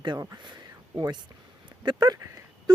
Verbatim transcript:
відео. Ось. Тепер